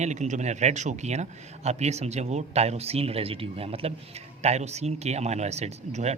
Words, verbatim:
लेकिन जो मैंने रेड शो की है ना, आप ये समझें वो टायरोसिन रेजिड्यू है, मतलब टायरोसिन के अमाइनो एसिड जो है